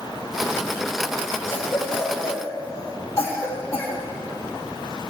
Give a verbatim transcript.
(no speech)